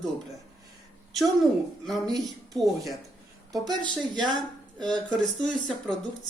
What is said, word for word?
Добре. Чому, на мій погляд? По-перше, я е, користуюся продукцією